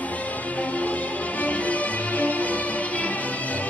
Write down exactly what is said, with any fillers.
(no speech)